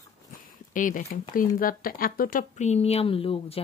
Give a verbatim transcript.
এই দেখেন ক্লিনজারটা এতটা প্রিমিয়াম লুক।